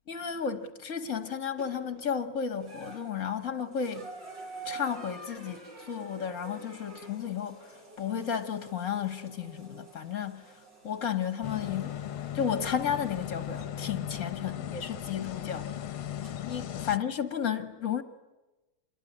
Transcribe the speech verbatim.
因为我之前参加过他们教会的活动，然后他们会忏悔自己做过的，然后就是从此以后不会再做同样的事情什么的。反正我感觉他们就我参加的那个教会挺虔诚的，也是基督教，你反正是不能容